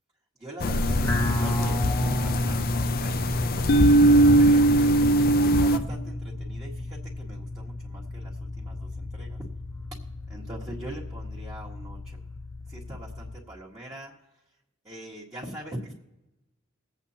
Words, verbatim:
Yo la verdad no conozco casi tanto Resident Evil. Está bastante entretenida y fíjate que me gustó mucho más que las últimas dos entregas. Entonces yo le pondría un ocho. Sí está bastante palomera. Eh, ya sabes que